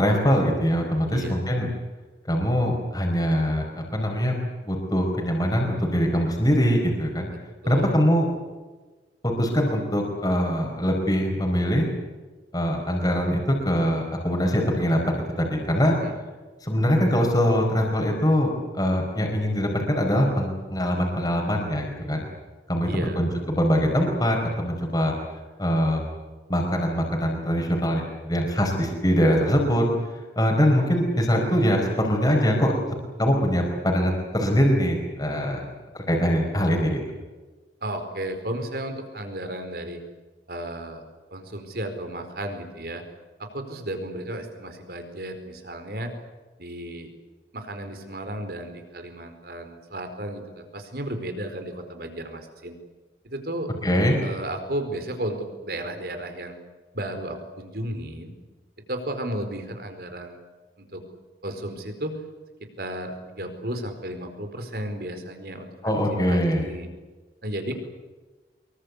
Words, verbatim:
Travel gitu ya, otomatis mungkin kamu hanya, apa namanya, butuh kenyamanan untuk diri kamu sendiri gitu kan. Kenapa kamu putuskan untuk, eee, lebih memilih, eee, anggaran itu ke akomodasi atau penginapan itu tadi? Karena sebenarnya kan kalau solo travel itu, eee, yang ingin didapatkan adalah pengalaman-pengalamannya gitu kan. Kamu itu Iya, berkunjung ke berbagai tempat atau mencoba, eee, makanan-makanan tradisional yang khas di di daerah tersebut, eee, dan mungkin di saat itu ya seperlunya aja kok kamu punya pandangan tersendiri nih, eee, terkait hal hal ini gitu. oke. Kalau misalnya untuk anggaran dari, eee, konsumsi atau makan gitu ya, aku tuh sudah memberikan estimasi budget. Misalnya di makanan di Semarang dan di Kalimantan Selatan gitu kan, pastinya berbeda kan di kota Banjarmasin. Itu tuh, Oke, eee, aku biasanya kalau untuk daerah-daerah yang baru aku kunjungin, itu aku akan melebihkan anggaran untuk konsumsi itu sekitar tiga puluh sampai lima puluh persen biasanya untuk oh oke. antisipasi. Nah, jadi